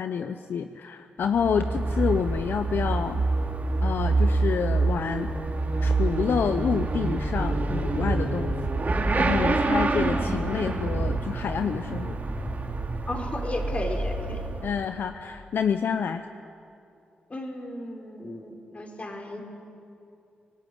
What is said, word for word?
的游戏，然后这次我们要不要呃就是玩除了陆地上以外的动物，然后猜这个禽类和就海洋里的生物？哦，也可以，也可以。嗯，好，那你先来。嗯，我想一